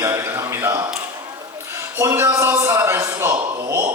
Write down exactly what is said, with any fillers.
이야기를 합니다. 혼자서 살아갈 수가 없고